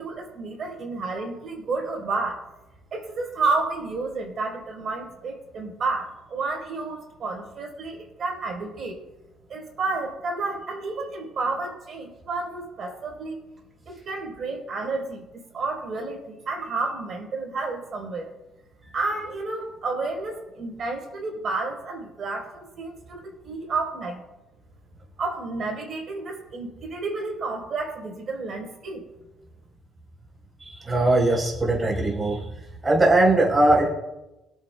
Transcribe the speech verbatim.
tool is neither inherently good or bad. It's just how we use it that determines its impact. When used consciously, it can educate, inspire, connect, and even empower change. When used passively, it can drain energy, distort reality, and harm mental health somewhere. And you know, awareness, intentionally balance, and reflection seems to be the key of night of navigating this incredibly complex digital landscape. Uh, yes, couldn't agree more. At the end, uh,